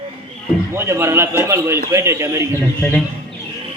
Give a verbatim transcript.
மூஞ்ச பாருங்களா, பெருமாள் கோயிலுக்கு போயிட்டு வச்சு அமெரிக்காவில்.